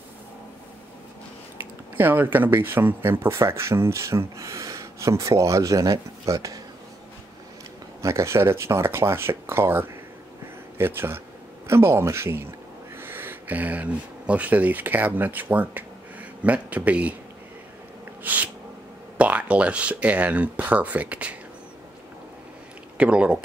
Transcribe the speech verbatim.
You know, there's going to be some imperfections and some flaws in it, but like I said, it's not a classic car. It's a pinball machine. And most of these cabinets weren't meant to be spotless and perfect. Give it a little